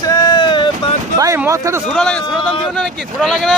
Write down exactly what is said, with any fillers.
ভাই মদ খেতে ছোড়া লাগে, ছোড়া দাম দিও না নাকি? ছোড়া লাগে না?